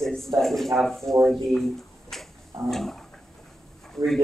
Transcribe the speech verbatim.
that we have for the um,